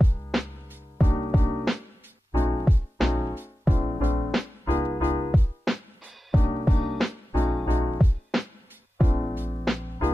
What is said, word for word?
(no speech)